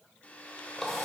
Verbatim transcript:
(no speech)